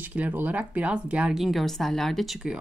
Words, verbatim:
ilişkiler olarak biraz gergin görsellerde çıkıyor.